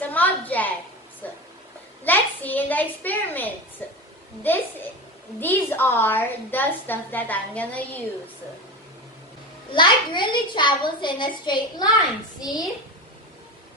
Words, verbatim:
some objects. Let's see in the experiments. This, these are the stuff that I'm gonna use. Light really travels in a straight line, see?